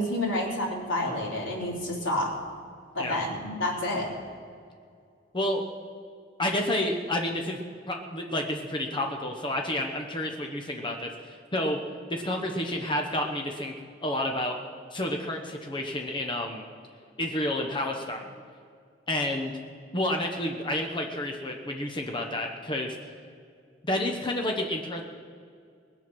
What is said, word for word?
Human rights have been violated. It needs to stop. But yeah. then that's it. Well, I guess I, I mean, this is, like, this is pretty topical, so actually I'm, I'm curious what you think about this. So this conversation has gotten me to think a lot about, so the current situation in um, Israel and Palestine. And, well, I'm actually, I am quite curious what, what you think about that, because that is kind of like an interest,